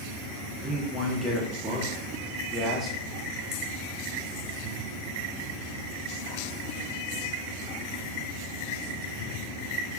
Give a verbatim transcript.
Didn't one get a book? Yes.